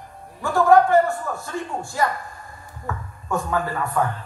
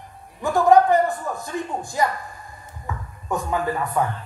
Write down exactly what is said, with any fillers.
Butuh berapa ya Rasulullah? Seribu, siap. Utsman bin Affan.